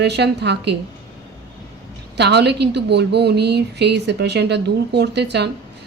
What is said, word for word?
Separation থাকে তাহলে কিন্তু বলবো উনি সেই সেপারেশনটা দূর করতে চান।